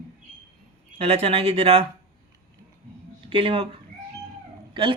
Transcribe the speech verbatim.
ಎಲ್ಲ ಚೆನ್ನಾಗಿದ್ದೀರಾ? ಕೇಳಿ ಮಗು.